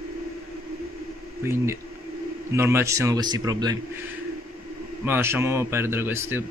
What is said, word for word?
quindi normale ci siano questi problemi, ma lasciamo perdere questi